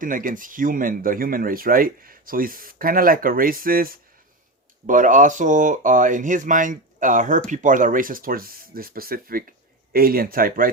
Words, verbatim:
against human, the human race, right? So he's kind of like a racist, but also uh, in his mind, uh, her people are the racist towards this specific alien type, right?